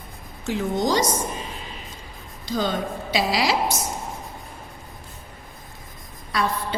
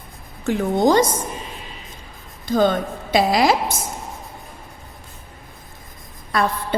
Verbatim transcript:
close the taps. After